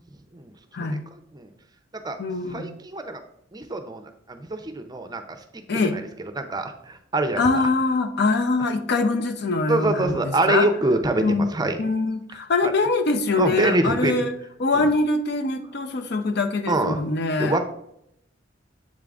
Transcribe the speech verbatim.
うん、そはい。れか、うん。なんか、うん。最近はなんか、味噌のな、あ、味噌汁のなんかスティックじゃないええ。ですけど、なんか、あるじゃないですか。ああ、ああ、一回分ずつのそうそうそうそう、やつですあれよか？く食べてます。うん。うはい。ん。あれあ、便利ですよね。うん、便利です、便利。あれ、おうん。椀に入れて熱湯注ぐだけうん。ですもんで、わ、ね。